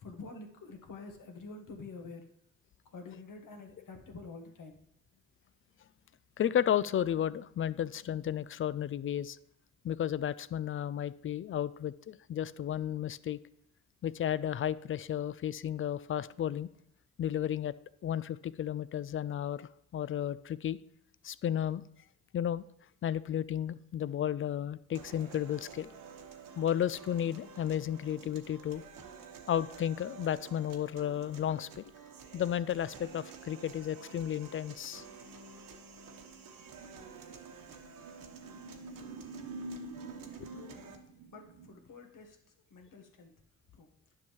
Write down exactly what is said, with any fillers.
Football requ- requires everyone to be aware, coordinated, and adaptable all the time. Cricket also reward mental strength in extraordinary ways because a batsman uh, might be out with just one mistake, which add a high pressure facing a fast bowling delivering at one hundred fifty kilometers an hour or a tricky spinner, you know, manipulating the ball uh, takes incredible skill. Bowlers too need amazing creativity to outthink batsmen over a long spell. The mental aspect of cricket is extremely intense. But football tests mental strength too.